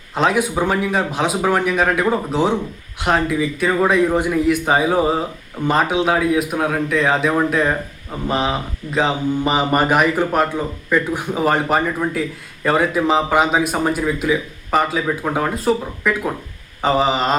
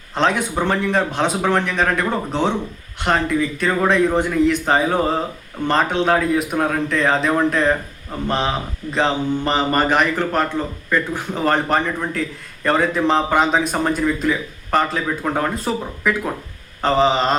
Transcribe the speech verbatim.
అలాగే సుబ్రహ్మణ్యం గారు, బాలసుబ్రహ్మణ్యం గారు అంటే కూడా ఒక గౌరవం. అలాంటి వ్యక్తిని కూడా ఈ రోజున ఈ స్థాయిలో మాటలు దాడి చేస్తున్నారంటే అదేమంటే మా గా మా మా గాయకుల పాటలు పెట్టు వాళ్ళు పాడినటువంటి ఎవరైతే మా ప్రాంతానికి సంబంధించిన వ్యక్తులే పాటలే పెట్టుకుంటామంటే సూపర్, పెట్టుకోండి.